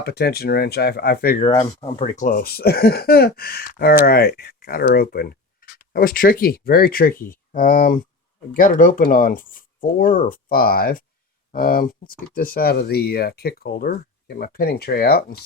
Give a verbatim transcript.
a tension wrench, I, I figure I'm I'm pretty close. All right, got her open. That was tricky, very tricky. Um, got it open on four or five. Um, let's get this out of the uh, kick holder. Get my pinning tray out and